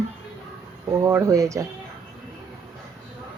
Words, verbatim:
পর হয়ে যায়।